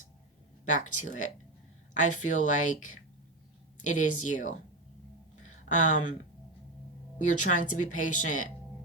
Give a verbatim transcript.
back to it. I feel like it is you. Um, you're trying to be patient